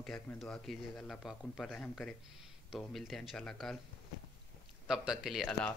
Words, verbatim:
के हक में दुआ कीजिएगा, अल्लाह पाक उन पर रहम करे। तो मिलते हैं इंशाल्लाह कल, तब तक के लिए अल्लाह।